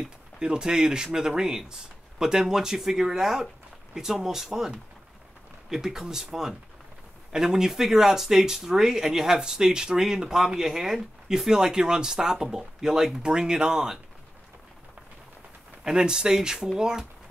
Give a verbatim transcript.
it'll tear you to smithereens. But then once you figure it out, it's almost fun. It becomes fun. And then when you figure out stage three and you have stage three in the palm of your hand, you feel like you're unstoppable. You're like, bring it on. And then stage four,